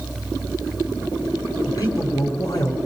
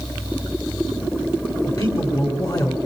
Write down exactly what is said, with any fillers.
People go wild.